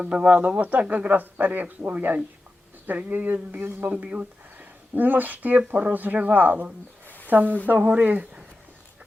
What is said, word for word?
Бывало, вот так как раз перед Слов'янськом. Стрілюють, б'ють, бомб'ють. Мости порозривало. Там до гори